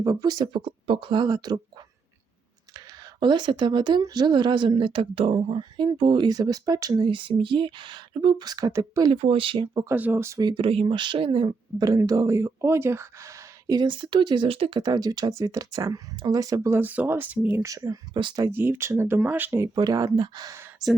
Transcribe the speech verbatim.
Бабуся поклала трубку. Олеся та Вадим жили разом не так довго. Він був із забезпеченої сім'ї, любив пускати пиль в очі, показував свої дорогі машини, брендовий одяг. І в інституті завжди катав дівчат з вітерцем. Олеся була зовсім іншою. Проста дівчина, домашня і порядна.